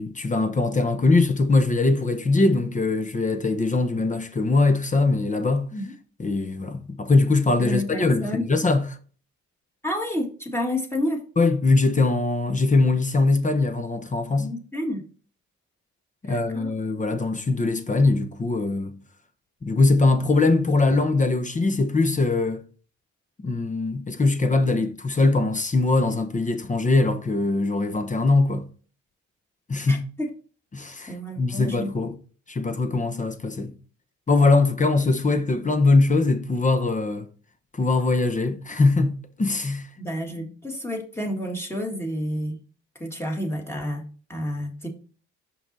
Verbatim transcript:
tu vas un peu en terre inconnue, surtout que moi je vais y aller pour étudier, donc euh, je vais être avec des gens du même âge que moi et tout ça, mais là-bas. Mhm. Et voilà. Après, du coup, je parle déjà Et bah, espagnol, c'est c'est vrai. déjà ça. Ah oui, tu parles espagnol. Oui, vu que j'étais en... j'ai fait mon lycée en Espagne avant de rentrer en France. En Espagne. D'accord. Euh, voilà, dans le sud de l'Espagne, et du coup, euh, du coup, c'est pas un problème pour la langue d'aller au Chili, c'est plus euh, hum, est-ce que je suis capable d'aller tout seul pendant six mois dans un pays étranger alors que j'aurai vingt et un ans, quoi. C'est Je sais vraiment pas joli. trop. Je sais pas trop comment ça va se passer. Bon, voilà, en tout cas, on se souhaite plein de bonnes choses et de pouvoir, euh, pouvoir voyager. Bah, je te souhaite plein de bonnes choses et que tu arrives à, ta, à tes